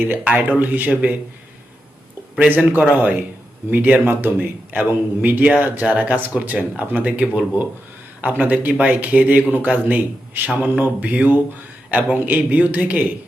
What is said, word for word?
Idol হিসেবে present করা হয় মিডিয়ার মাধ্যমে। এবং মিডিয়া যারা কাজ করছেন আপনাদেরকে বলবো, আপনাদের কি ভাই খেয়ে দিয়ে কোনো কাজ নেই? সামান্য ভিউ, এবং এই ভিউ থেকে